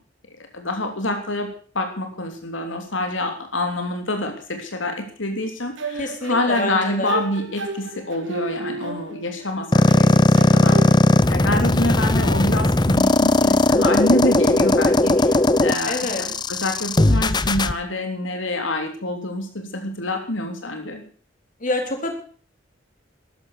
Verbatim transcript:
Eee, daha uzaklara bakma konusunda, nostalji a anlamında da bize bir şeyler etkilediği için Kesinlikle, hâlâ bence de. galiba bir etkisi oluyor yani onu yaşamasak bile yeteri kadar. Ya, galiba yine bende o biraz hâline de geliyor belki. Eee, Evet. özellikle bu tarz filmlerde nereye ait olduğumuzu da bize hatırlatmıyor mu sence? Ya, çok hat